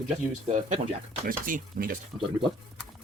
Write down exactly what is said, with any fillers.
We just use the headphone jack. As you can see, let me just unplug and replug.